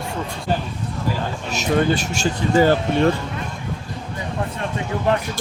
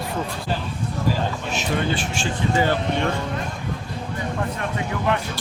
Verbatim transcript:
Şöyle şu şekilde yapılıyor.